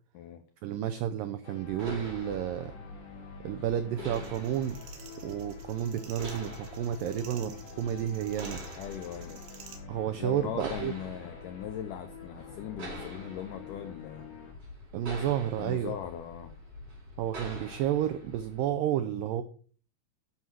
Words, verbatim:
في المشهد لما كان بيقول البلد دي فيها قانون والقانون بيتنفذ من الحكومة تقريبا والحكومة دي هي أنا. أيوه أيوه هو شاور بقى كان كان نازل على السلم بالمسؤولين اللي هم بتوع المظاهرة. أيوه المظاهرة. هو كان بيشاور بصباعه اللي هو